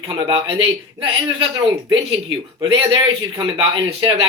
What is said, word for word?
come about, and they and there's nothing wrong with venting to you, but they have their issues come about, and instead of that